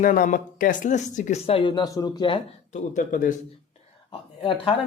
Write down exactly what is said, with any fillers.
नामक कैशलेस चिकित्सा योजना शुरू किया है? तो उत्तर प्रदेश। अठारह